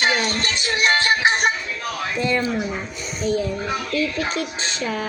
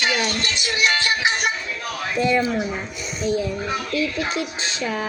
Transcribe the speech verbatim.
Yan. Pero muna. Ayan. Pipikit siya.